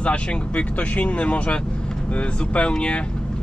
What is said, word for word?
zasięg, by ktoś inny może zupełnie